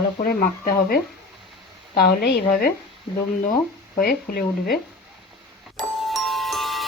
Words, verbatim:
ভালো করে মাখতে হবে, তাহলে এইভাবে দম দম হয়ে ফুলে উঠবে।